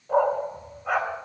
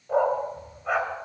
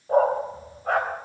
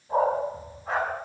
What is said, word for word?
(no speech)